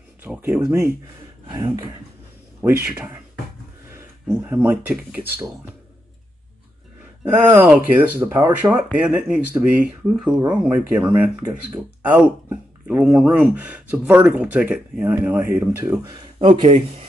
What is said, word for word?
It's okay with me. I don't care. Waste your time. Won't have my ticket get stolen. Oh, okay, this is the power shot, and it needs to be... Ooh, wrong way, cameraman. Got to go out. Get a little more room. It's a vertical ticket. Yeah, I know. I hate them too. Okay.